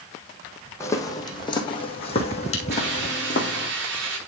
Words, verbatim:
(no speech)